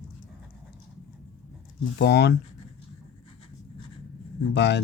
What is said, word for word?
born by